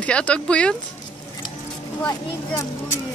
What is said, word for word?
Vind je dat ook boeiend? Wat is dat boeiend?